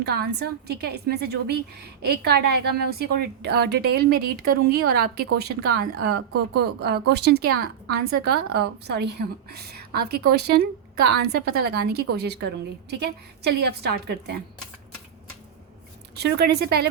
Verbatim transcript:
का आंसर, ठीक है। इसमें से जो भी एक कार्ड आएगा मैं उसी को डिटेल में रीड करूँगी और आपके क्वेश्चन का क्वेश्चन के आंसर का सॉरी आपके क्वेश्चन का आंसर पता लगाने की कोशिश करूँगी, ठीक है। चलिए अब स्टार्ट करते हैं। शुरू करने से पहले